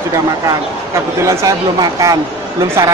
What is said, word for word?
Sudah makan. Kebetulan saya belum makan, belum sarapan.